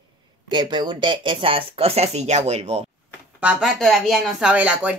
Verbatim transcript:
que pregunte esas cosas y ya vuelvo. Papá todavía no sabe la cuenta.